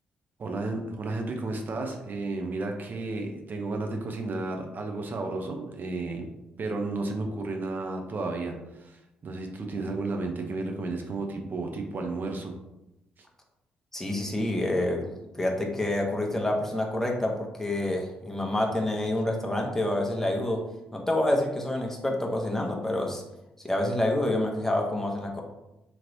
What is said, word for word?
Hola, Hen- hola Henry, ¿cómo estás? Eh, mira que tengo ganas de cocinar algo sabroso, eh, pero no se me ocurre nada todavía. No sé si tú tienes algo en la mente que me recomiendes como tipo, tipo almuerzo. Sí, sí, sí. Eh, fíjate que acudiste a la persona correcta porque mi mamá tiene ahí un restaurante y a veces le ayudo. No te voy a decir que soy un experto cocinando, pero s- sí, a veces le ayudo. Yo me he fijado cómo hacen las cosas.